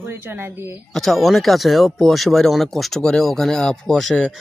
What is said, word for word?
পরিচয় না দিয়ে। আচ্ছা, অনেকে আছে প্রবাসী বাইরে অনেক কষ্ট করে ওখানে প্রবাসে